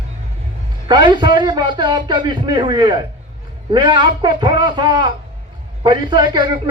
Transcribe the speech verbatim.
कई सारी बातें आपके बीच में हुई है। मैं आपको थोड़ा सा परिचय के रूप में